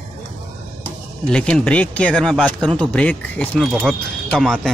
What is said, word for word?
लेकिन ब्रेक की अगर मैं बात करूं तो ब्रेक इसमें बहुत कम आते हैं।